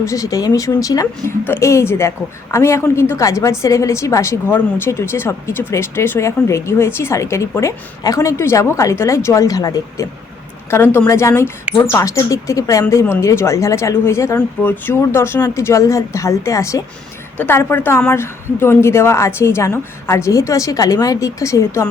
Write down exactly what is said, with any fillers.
বসে সেটাই আমি শুনছিলাম। তো এই যে দেখো আমি এখন কিন্তু কাজবাজ সেরে ফেলেছি, বাসি ঘর মুছে টুছে সব কিছু ফ্রেশ ট্রেশ হয়ে এখন রেডি হয়েছি শাড়ি টাড়ি পরে। এখন একটু যাব কালীতলায় জল ঢালা দেখতে, কারণ তোমরা জানোই ভোর পাঁচটার দিক থেকে প্রায় আমাদের মন্দিরে জল ঢালা চালু হয়ে যায়, কারণ প্রচুর দর্শনার্থী জল ঢালতে আসে। তো তারপরে তো আমার গঞ্জি দেওয়া আছেই জানো, আর যেহেতু আজকে কালী মায়ের দীক্ষা সেহেতু